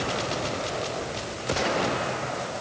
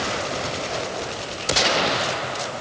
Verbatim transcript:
(no speech)